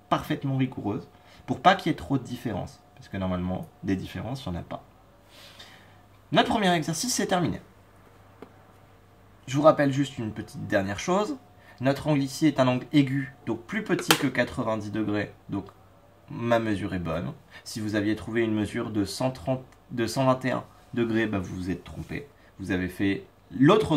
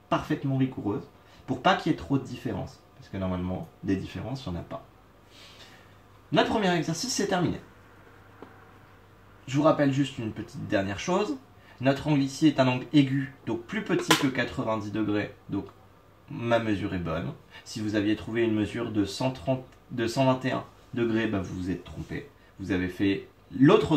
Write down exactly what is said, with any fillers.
parfaitement rigoureuses pour pas qu'il y ait trop de différences. Parce que normalement, des différences, il n'y en a pas. Notre premier exercice, c'est terminé. Je vous rappelle juste une petite dernière chose. Notre angle ici est un angle aigu, donc plus petit que quatre-vingt-dix degrés. Donc ma mesure est bonne. Si vous aviez trouvé une mesure de cent trente, de cent vingt et un degrés, bah, vous vous êtes trompé. Vous avez fait l'autre